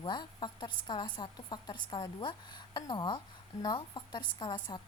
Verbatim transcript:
dua, faktor skala satu, faktor skala dua, nol, nol, faktor skala satu,